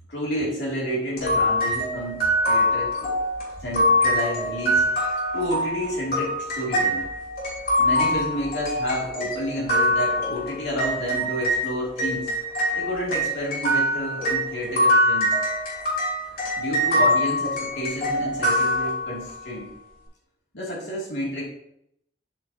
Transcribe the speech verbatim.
truly accelerated the transition from theatrical-centralized release to O T T-centric storytelling. Many filmmakers have openly acknowledged that O T T allows them to explore themes they couldn't experiment with uh, in theatrical films due to audience expectations and censorship constraints. The success matrix